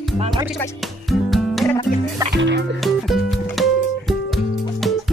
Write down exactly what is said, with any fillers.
Bang, ayo guys.